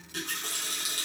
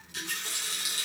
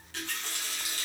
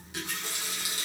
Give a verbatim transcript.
(no speech)